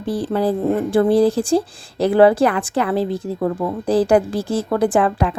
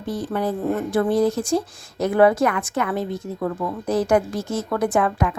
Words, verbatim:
মানে জমিয়ে রেখেছি, এগুলো আর কি আজকে আমি বিক্রি করব। তো এটা বিক্রি করে যা টাকা